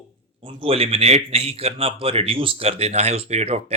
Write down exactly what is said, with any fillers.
उनको एलिमिनेट नहीं करना पर रिड्यूस कर देना है उस पीरियड ऑफ